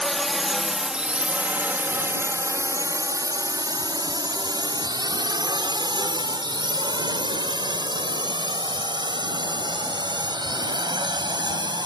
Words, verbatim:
(no speech)